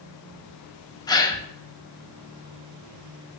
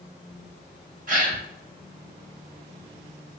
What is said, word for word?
(no speech)